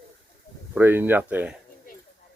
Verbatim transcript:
прийняти